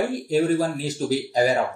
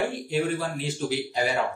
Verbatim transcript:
Everyone needs to be aware of